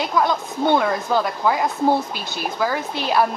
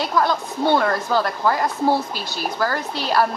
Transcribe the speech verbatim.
They're quite a lot smaller as well. They're quite a small species, whereas the um,